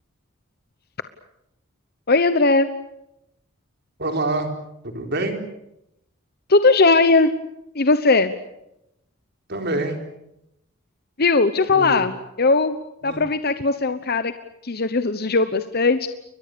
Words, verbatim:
Oi, André. Olá, tudo bem? Tudo jóia? E você? Também. Viu? Deixa eu falar. E Eu vou hum, aproveitar que você é um cara que já viajou bastante.